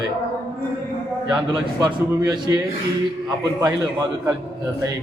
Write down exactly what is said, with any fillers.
या आंदोलनाची पार्श्वभूमी अशी आहे की आपण पाहिलं मागं काल काही